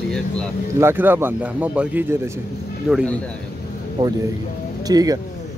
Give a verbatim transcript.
ਲੱਖ ਦਾ बनता है। मोहब्बत की जे जोड़ी भी हो जाएगी। ठीक है।